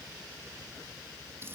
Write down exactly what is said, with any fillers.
(no speech)